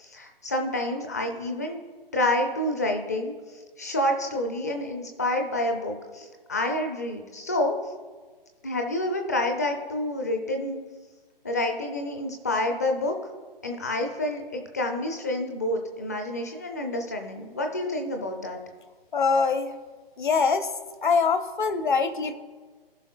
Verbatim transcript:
Sometimes I even try to writing short story and inspired by a book I had read. So, have you ever tried that to written writing any inspired by book? And I felt it can be strength both imagination and understanding. What do you think about that? Uh, yes, I often write